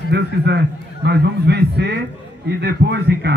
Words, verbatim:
Se Deus quiser, nós vamos vencer e depois, Ricardo,